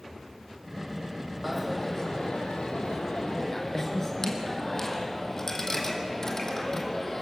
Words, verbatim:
(no speech)